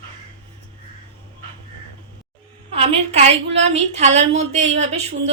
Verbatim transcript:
আমের কাইগুলো আমি থালার মধ্যে এইভাবে সুন্দর